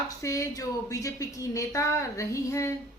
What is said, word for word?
आपसे जो बीजेपी की नेता रही हैं